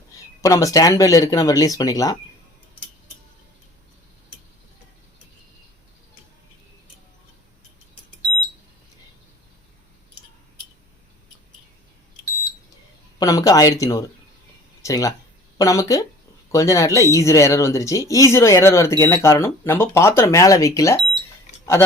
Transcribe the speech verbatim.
இப்போ நம்ம ஸ்டாண்ட் பையில் இருக்குது, நம்ம ரிலீஸ் பண்ணிக்கலாம். இப்போ நமக்கு ஆயிரத்தி நூறு சரிங்களா. இப்போ நமக்கு கொஞ்ச நேரத்தில் ஈ ஜீரோ எரர் வந்துருச்சு. ஈ ஜீரோ எரர் வரதுக்கு என்ன காரணம், நம்ம பாத்திரம் மேலே வைக்கல,